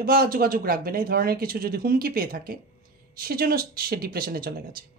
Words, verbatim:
বা যোগাযোগ রাখবে না, এই ধরনের কিছু যদি হুমকি পেয়ে থাকে, সেজন্য সে ডিপ্রেশনে চলে গেছে।